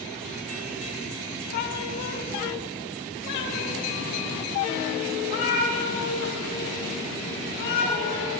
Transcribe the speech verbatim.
(no speech)